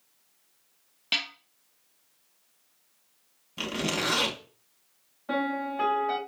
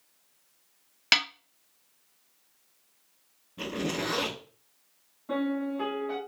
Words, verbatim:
(no speech)